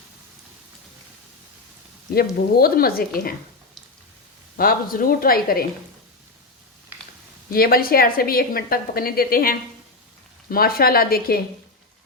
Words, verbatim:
ये बहुत मज़े के हैं, आप ज़रूर ट्राई करें। ये वाली साइड से भी एक मिनट तक पकने देते हैं। माशाल्लाह देखें